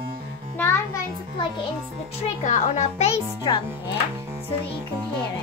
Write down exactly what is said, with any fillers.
Now I'm going to plug it into the trigger on our bass drum here so that you can hear it.